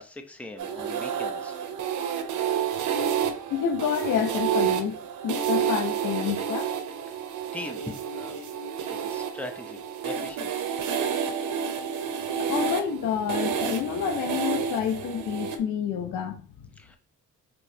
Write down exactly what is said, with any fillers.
six a m on weekends. Vilken var det jag kände för dig? Mister Fancy va? Deal. Strategy. Efficient. Oh my god. You know when you try to teach me yoga,